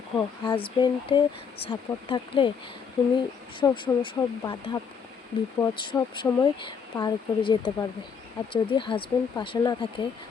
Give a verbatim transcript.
দেখো, হাজব্যান্ডের সাপোর্ট থাকলে তুমি সব সময় সব বাধা বিপদ সব সময় পার করে যেতে পারবে। আর যদি হাজব্যান্ড পাশে না থাকে